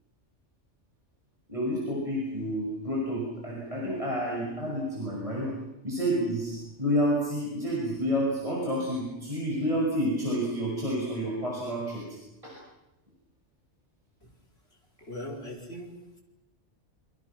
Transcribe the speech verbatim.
There was this topic you brought up. I, I think I had it in my mind. You said is loyalty. You said is loyalty. I want to ask you, to you, is loyalty a choice, your choice, or your personal trait? Well, I think